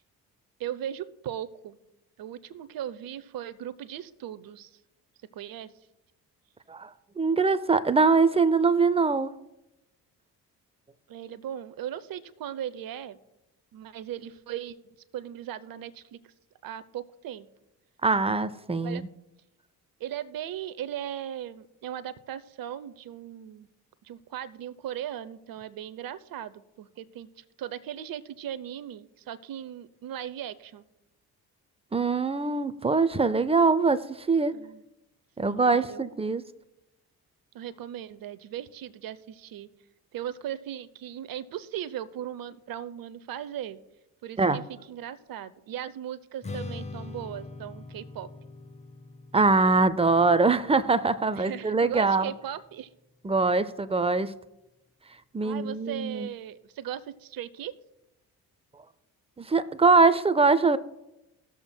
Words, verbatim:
Eu vejo pouco. O último que eu vi foi Grupo de Estudos. Você conhece? Engraçado. Não, esse ainda não vi, não. Ele é bom. Eu não sei de quando ele é, mas ele foi disponibilizado na Netflix há pouco tempo. Ah, sim. Olha, ele é bem, ele é, é uma adaptação de um de um quadrinho coreano, então é bem engraçado, porque tem tipo, todo aquele jeito de anime, só que em, em live action. Hum, poxa, legal, vou assistir. Hum, Eu sim, ele é gosto disso. Eu recomendo, é divertido de assistir. Tem umas coisas assim que é impossível por humano, para um humano fazer. Por isso que É. fica engraçado. E as músicas também são boas, são K-pop. Ah, adoro. Vai ser Você gosta de legal. K-pop? Gosto, gosto. Ai, Menina. você, você gosta de Stray Kids? Já- Gosto, gosto.